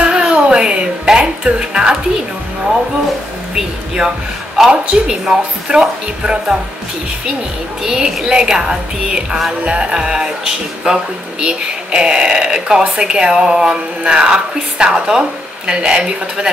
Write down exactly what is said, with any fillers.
Ciao e bentornati in un nuovo video. Oggi vi mostro i prodotti finiti legati al eh, cibo, quindi eh, cose che ho mh, acquistato. Nel, vi ho fatto vedere